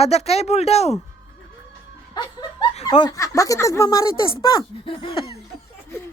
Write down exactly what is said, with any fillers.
Ada cable daw. Oh, bakit nagmamarites pa?